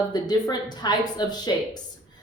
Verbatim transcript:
of the different types of shapes.